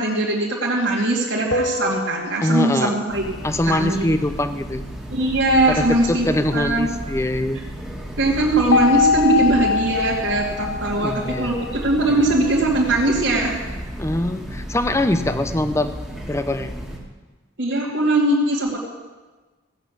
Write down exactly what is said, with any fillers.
tangerine itu kadang manis, kadang asam kan, asam uh, asam pahit. Asam manis kehidupan gitu. Iya. Kadang kecut, kadang manis dia. Kan kan kalau manis kan bikin bahagia, kayak tawa, hmm. tapi kalau itu kan kadang bisa bikin sampai nangis ya. Hmm. Sampai nangis Kak pas nonton drakornya? Iya, aku nangis sempat